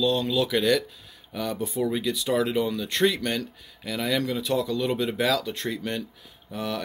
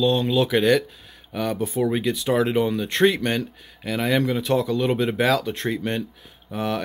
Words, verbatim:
long look at it uh, before we get started on the treatment, and I am going to talk a little bit about the treatment uh,